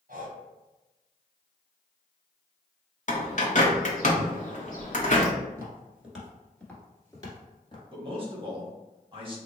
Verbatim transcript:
But most of all, I